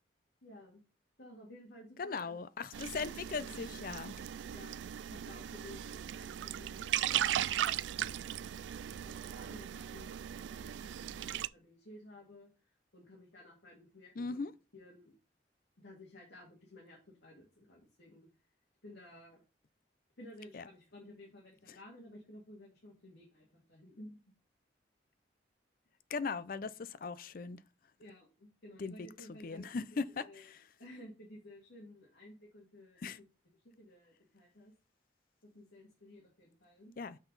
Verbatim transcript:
Ja, doch, auf jeden Fall super Genau. spannend. Ach, das entwickelt sich ja. Ja, das hat auch für die Stabilität habe und kann mich danach bei den Projekten Mhm. konzentrieren, dass ich halt da wirklich mein Herzblut reinsetzen kann. Deswegen, ich bin da, ich bin da sehr Ja. gespannt. Ich freue mich auf jeden Fall, wenn ich da da bin, aber ich bin auch sehr gespannt auf den Weg einfach dahin. Genau, weil das ist auch schön, Ja, genau. Ich den sage Weg auf zu jeden Fall gehen. danke für diese, für diese schönen Einblicke und für die Geschichte, die du geteilt hast. Das hat mich sehr inspiriert auf jeden Fall. Ja,